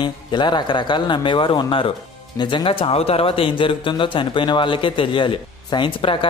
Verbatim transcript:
ఇలా రకరకాలు నమ్మేవారు ఉన్నారు. నిజంగా చావు తర్వాత ఏం జరుగుతుందో చనిపోయిన వాళ్ళకే తెలియాలి. సైన్స్ ప్రకారం